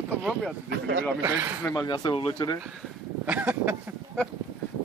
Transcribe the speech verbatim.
To mám já, ty my všichni jsme mali na sebe oblečené.